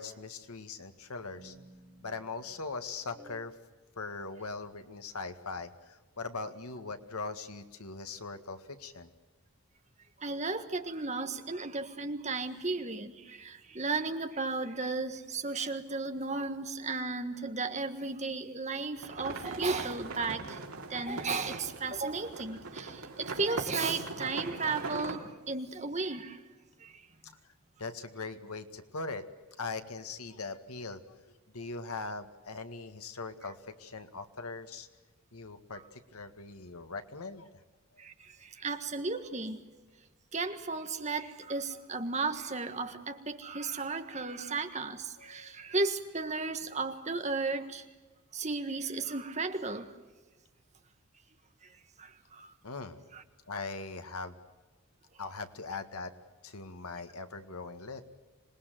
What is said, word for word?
mysteries and thrillers, but I'm also a sucker for well written sci fi. What about you? What draws you to historical fiction? I love getting lost in a different time period, learning about the societal norms and the everyday life of people back then. It's fascinating. It feels like time travel in a way. That's a great way to put it. I can see the appeal. Do you have any historical fiction authors you particularly recommend? Absolutely. Ken Follett is a master of epic historical sagas. His Pillars of the Earth series is incredible. Mm, I have I'll have to add that to my ever-growing list.